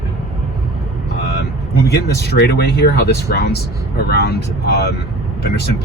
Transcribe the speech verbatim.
Um, when we get in the straightaway here, how this rounds around um, Benderson